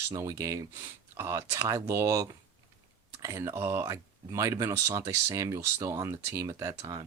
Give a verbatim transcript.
snowy game. Uh, Ty Law and uh, I might have been Asante Samuel still on the team at that time.